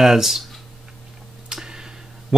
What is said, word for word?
as